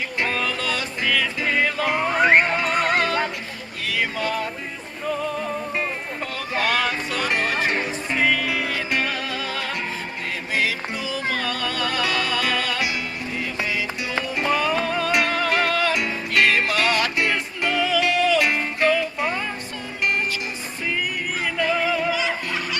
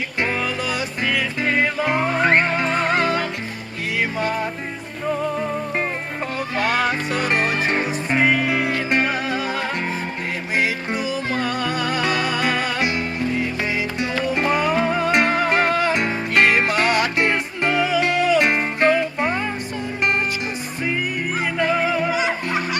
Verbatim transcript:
Голосі співають, і мати знова сорочку сина, димить туман, димить туман, і мати знова сорочку сина.